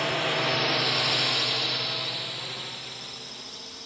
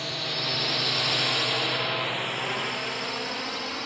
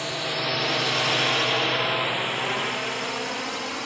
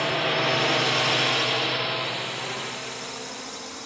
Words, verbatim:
(no speech)